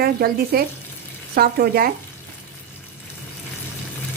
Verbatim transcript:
जल्दी से सॉफ्ट हो जाए।